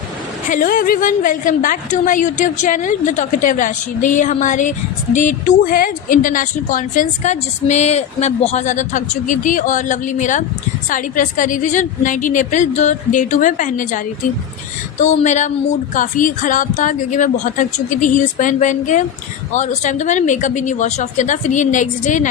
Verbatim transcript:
Hello everyone, welcome back to my YouTube channel the talkative राशि। ये हमारे day to है इंटरनेशनल कॉन्फ्रेंस का, जिसमें मैं बहुत ज़्यादा थक चुकी थी और लवली मेरा साड़ी प्रेस कर रही थी जो नाइनटीन अप्रैल जो डे टू में पहनने जा रही थी। तो मेरा मूड काफ़ी ख़राब था क्योंकि मैं बहुत थक चुकी थी हील्स पहन पहन के, और उस टाइम तो मैंने मेकअप भी नहीं वॉश ऑफ किया था। फिर ये नेक्स्ट डे